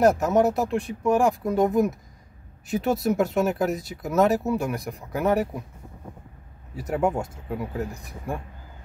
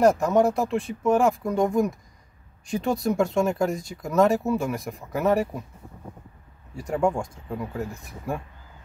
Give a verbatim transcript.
Am arătat-o și pe raf când o vând. Și toți sunt persoane care zice că n-are cum, domne, să facă, n-are cum. E treaba voastră că nu credeți, da?